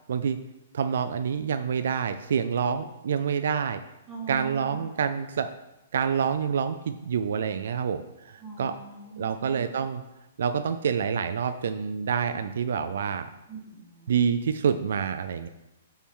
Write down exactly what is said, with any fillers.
บางทีทำนองอันนี้ยังไม่ได้ เสียงร้องยังไม่ได้ อ๋การร้องอ การสะ การร้องยังร้องผิดอยู่ อะไรอย่างเงี้ยครับผม อ๋ก็ เราอ ก็เลยต้อง เราก็ต้องเจนหลาย ๆ รอบจนได้อันที่แบบว่า อืม ดีที่สุดมา อะไรอย่างเงี้ย